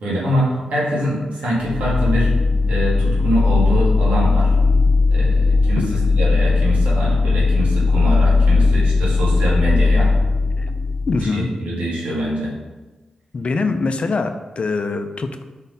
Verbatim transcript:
Böyle ama herkesin sanki farklı bir e, tutkunu olduğu alan var. E, kimisi sigaraya, kimisi alkole, kimisi kumara, kimisi işte sosyal medyaya. Hı hı. Kişiye göre değişiyor bence. Benim mesela e, tut